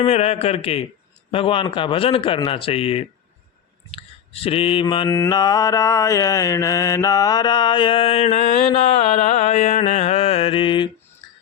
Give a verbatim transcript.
में रह करके भगवान का भजन करना चाहिए। श्रीमन्नारायण नारायण नारायण हरि,